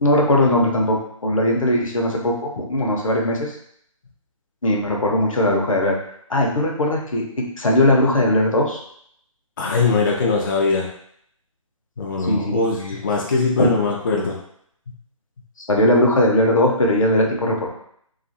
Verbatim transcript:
No recuerdo el nombre tampoco. La vi en televisión hace poco, bueno, hace varios meses, y me recuerdo mucho de La Bruja de Blair. Ah, ¿y tú recuerdas que que salió La Bruja de Blair dos? Ay, no era que no sabía. No, Sí, no. Uy, sí. sí, más que sí, pero Sal- no me acuerdo. Salió La Bruja de Blair dos, pero ya era tipo reportaje.